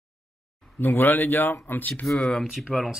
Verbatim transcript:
Donc voilà les gars, un petit peu, un petit peu à l'ancienne.